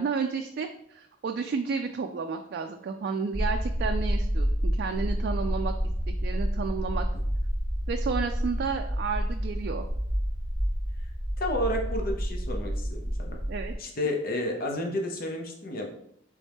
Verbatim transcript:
Önce, işte, o düşünceyi bir toplamak lazım kafanda. Gerçekten ne istiyorsun? Kendini tanımlamak, isteklerini tanımlamak ve sonrasında ardı geliyor. Tam olarak burada bir şey sormak istiyorum sana. Evet. İşte, eee, az önce de söylemiştim ya